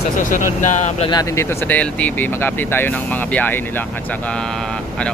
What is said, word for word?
Sa susunod na vlog natin dito sa D L T V, mag-update tayo ng mga biyahe nila at saka ano